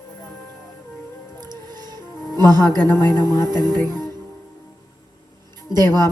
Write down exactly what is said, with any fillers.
మహాఘనమైన మా తండ్రి దేవా,